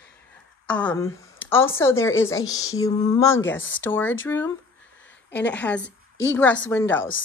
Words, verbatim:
Um, also, there is a humongous storage room, and it has egress windows.